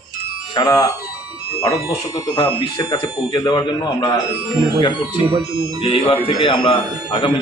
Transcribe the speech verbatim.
সারা ভারতবর্ষ তথা বিশ্বের কাছে পৌঁছে দেওয়ার জন্য আমরা অঙ্গীকার করছি যে এইবার থেকে আমরা আগামী